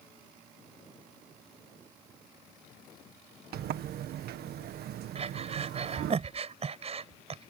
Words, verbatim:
(no speech)